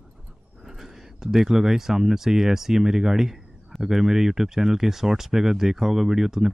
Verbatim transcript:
तो देख लो गाइस, सामने से ये ऐसी है मेरी गाड़ी। अगर मेरे यूट्यूब चैनल के शॉर्ट्स पे अगर देखा होगा वीडियो तो